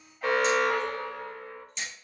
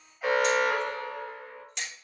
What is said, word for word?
(no speech)